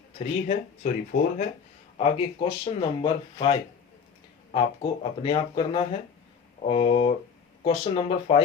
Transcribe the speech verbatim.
Three है, sorry four है। आगे क्वेश्चन नंबर फाइव आपको अपने आप करना है और क्वेश्चन नंबर फाइव